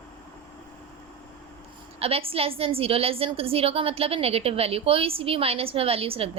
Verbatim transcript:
अब x less than zero, less than zero का मतलब है नेगेटिव वैल्यू, कोई सी भी माइनस में वैल्यूज रख दें।